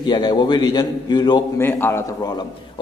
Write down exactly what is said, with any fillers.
किया गया, वो भी रीजन यूरोप में आ रहा था प्रॉब्लम।